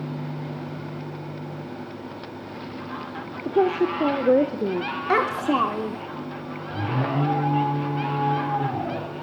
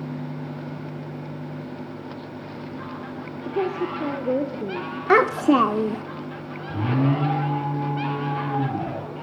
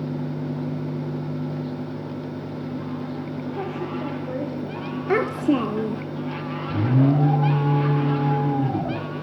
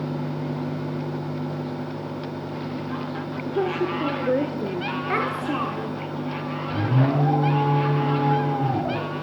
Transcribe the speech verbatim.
Outside.